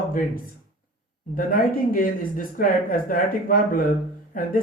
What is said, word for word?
winds. The nightingale is described as the Attic warbler, and this